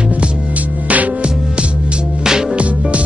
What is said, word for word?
(no speech)